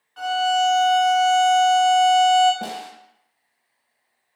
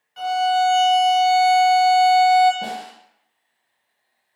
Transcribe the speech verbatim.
(no speech)